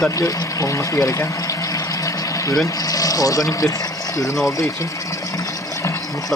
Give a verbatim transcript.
dikkatli olması gereken ürün organik bir ürün olduğu için mutlaka